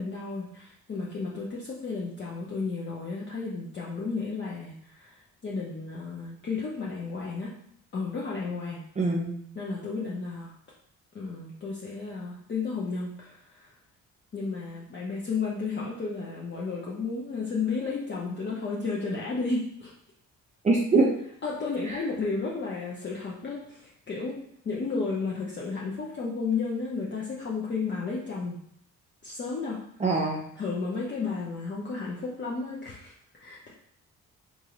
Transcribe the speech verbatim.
đâu. Nhưng mà khi mà tôi tiếp xúc với gia đình chồng của tôi nhiều rồi á, thấy gia đình chồng đúng nghĩa là gia đình uh, tri thức mà đàng hoàng á, ừ, rất là đàng hoàng. Ừ. Nên là tôi quyết định là um, tôi sẽ uh, tiến tới hôn nhân. Nhưng mà bạn bè xung quanh tôi hỏi tôi là mọi người cũng muốn xin bí lấy chồng, tôi nói thôi chơi cho đã đi. à, tôi nhận thấy một điều rất là sự thật đó, kiểu những người mà thực sự hạnh phúc trong hôn nhân á, người ta sẽ không khuyên bà lấy chồng sớm đâu. À. Thường mà mấy cái bà mà không có hạnh phúc lắm á,